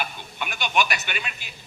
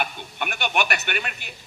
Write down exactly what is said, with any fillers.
आपको हमने तो बहुत एक्सपेरिमेंट किए।